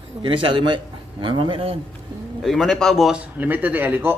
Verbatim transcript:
Kini siya, may may mamit na yan. Yung manay pa, boss, limited yung eliko.